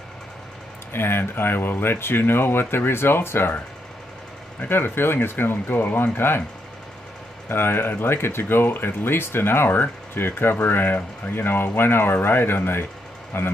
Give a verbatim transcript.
and I will let you know what the results are. I got a feeling it's going to go a long time. Uh, I'd like it to go at least an hour to cover a, a you know a one-hour ride on the